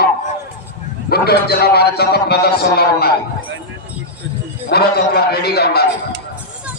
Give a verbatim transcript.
గుంటూరు జిల్లా వారి చెత్త ప్రదర్శనలో ఉన్నాయి. మూడో చెత్త రెడీగా ఉండాలి.